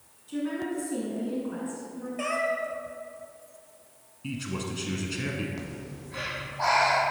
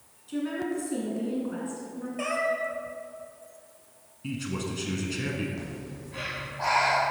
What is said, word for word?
Do you remember the scene at the inquest? Each was to choose a champion.